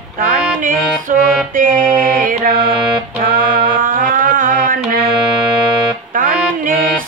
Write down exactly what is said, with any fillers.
तन सो तेरा थान, तन